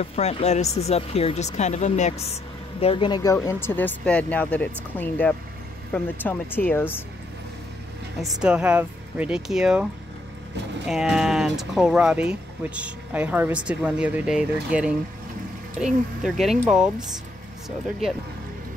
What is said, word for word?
The front lettuces up here, just kind of a mix. They're going to go into this bed now that it's cleaned up from the tomatillos. I still have radicchio and kohlrabi, which I harvested one the other day. They're getting, getting they're getting bulbs, so they're getting